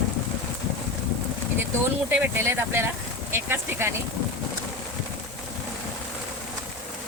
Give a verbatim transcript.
इथे दोन मुठे भेटलेले आहेत आपल्याला एकाच ठिकाणी.